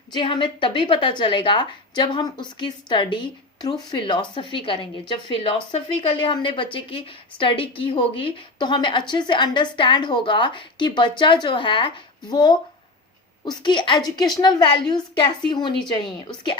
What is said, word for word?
जो हमें तभी पता चलेगा जब हम उसकी स्टडी थ्रू फिलॉसफी करेंगे। जब फिलॉसफिकली हमने बच्चे की स्टडी की होगी तो हमें अच्छे से अंडरस्टैंड होगा कि बच्चा जो है वो उसकी एजुकेशनल वैल्यूज कैसी होनी चाहिए, उसके